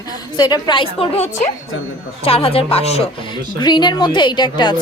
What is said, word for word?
So এটা price পড়বে হচ্ছে চার হাজার পাঁচশো। গ্রিনের মধ্যে এইটা একটা আছে।